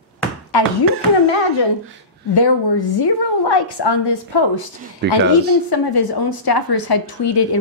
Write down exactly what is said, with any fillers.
As you can imagine, there were zero likes on this post, because and even some of his own staffers had tweeted in